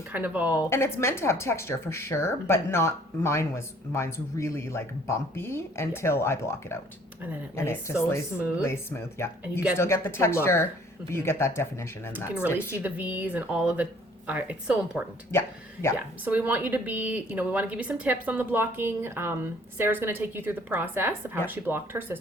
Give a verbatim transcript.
kind of all... And it's meant to have texture for sure, mm-hmm. but not... Mine was... Mine's really like bumpy until yeah. I block it out. And then it and lays it just so lays, smooth. lays smooth, yeah. And you, you get still get the texture, the but you get that definition in that You can really stitch. see the V's and all of the... Uh, it's so important. Yeah, yeah. Yeah. So we want you to be, you know, we want to give you some tips on the blocking. Um, Sarah's going to take you through the process of how yep. she blocked her sister.